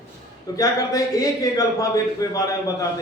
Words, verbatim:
तो क्या करते हैं, एक एक अल्फाबेट के बारे में बताते हैं।